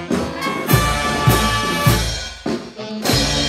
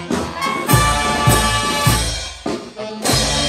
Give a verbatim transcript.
(no speech)